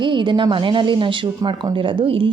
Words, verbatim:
ಇದನ್ನು ಮನೆಯಲ್ಲಿ ನಾನು ಶೂಟ್ ಮಾಡ್ಕೊಂಡಿರೋದು. ಇಲ್ಲಿ